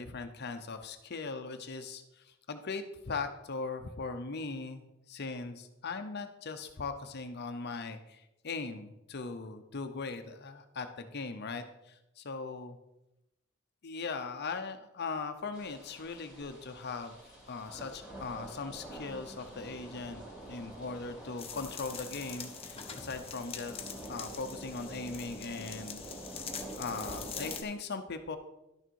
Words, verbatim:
different kinds of skill, which is a great factor for me since I'm not just focusing on my aim to do great uh, at the game, right? So yeah, I uh, for me it's really good to have uh, such uh, some skills of the agent in order to control the game aside from just uh, focusing on aiming and uh, I think some people